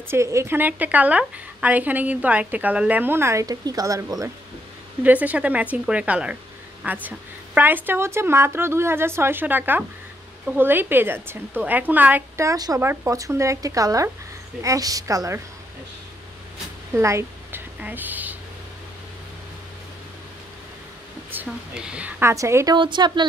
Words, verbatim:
আচ্ছা এখানে একটা কালার আর এখানে কিন্তু আরেকটা কালার লেমন আর এটা কি কালার বলে ড্রেসের সাথে ম্যাচিং করে কালার আচ্ছা প্রাইসটা হচ্ছে মাত্র দুই হাজার ছয়শো টাকা হলেই পেয়ে যাচ্ছেন তো এখন আরেকটা সবার পছন্দের একটা colour ash colour light ash আচ্ছা আচ্ছা এটা হচ্ছে আপনার